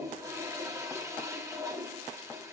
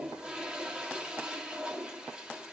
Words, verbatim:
(no speech)